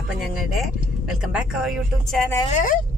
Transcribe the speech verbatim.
അപ്പൊ ഞങ്ങളുടെ welcome back അവർ YouTube channel.